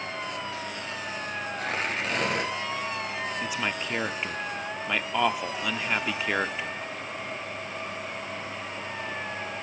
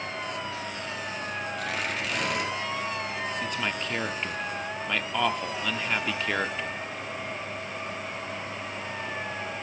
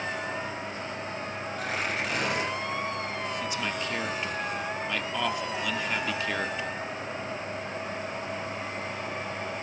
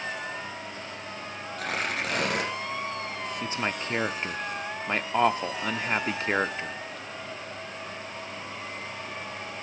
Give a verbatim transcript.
It's my character, my awful, unhappy character.